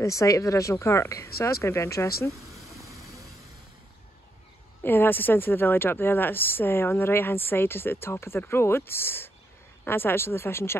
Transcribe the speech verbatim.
the site of the original kirk, so that's going to be interesting. Yeah, that's the centre of the village up there. That's uh, on the right hand side, just at the top of the roads. That's actually the fish and chip